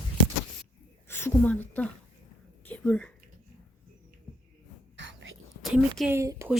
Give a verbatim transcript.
수고 많았다. 개불. 재밌게 보시